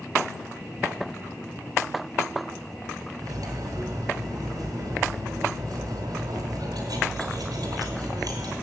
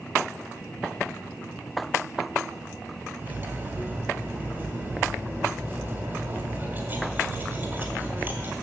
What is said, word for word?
(no speech)